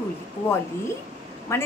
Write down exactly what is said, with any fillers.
ওয়ালি মানে